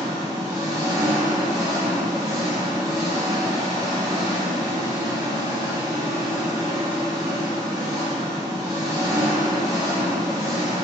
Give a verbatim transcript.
(no speech)